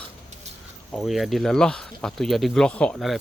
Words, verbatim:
Orang ada lelah, lepas tu jadi gelokok dalam